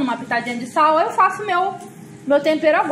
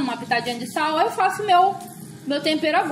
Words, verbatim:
uma pitadinha de sal, eu faço meu, meu tempero agora.